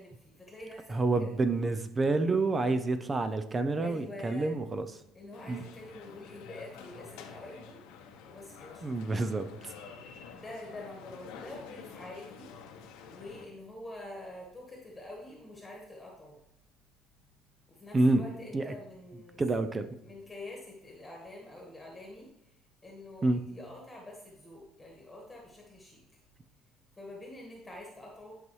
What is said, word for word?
فتلاقي نفسك هو بالنسبة له عايز يطلع على الكاميرا ايوه، ويتكلم وخلاص. ان هو قاعد يتكلم ويقول ايماءات ويأسف على وجهه وبس كده. بالظبط. ده ده نمبر واحد، ده وانفعالي، وان هو توكتيف قوي ومش عارف تقاطعه. وفي نفس الوقت امم انت يعني من كده او كده. من كياسة الاعلام او الاعلامي انه يد- امم يقاطع بس بذوق، يعني يقاطع بشكل شيك. فما بين ان انت عايز تقاطعه